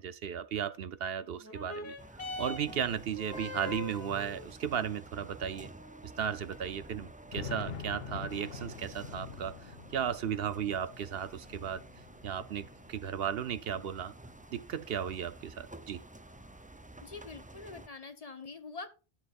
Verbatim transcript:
जैसे अभी आपने बताया दोस्त के बारे में, और भी क्या नतीजे अभी हाल ही में हुआ है, उसके बारे में थोड़ा बताइए, विस्तार से बताइए। फिर कैसा क्या था, रिएक्शंस कैसा था आपका? क्या असुविधा हुई आपके साथ उसके बाद? या आपने के घरवालों ने क्या बोला? दिक्कत क्या हुई आपके साथ? जी। जी, बिल्कुल मैं बताना चाहूँगी। हुआ